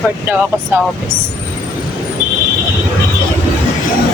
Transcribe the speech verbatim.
Report daw ako sa office.